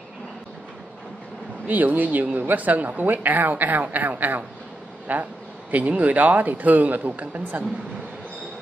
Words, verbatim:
Ví dụ như nhiều người quét sân họ cứ quét ào ào ào ào đó, thì những người đó thì thường là thuộc căn tánh sân.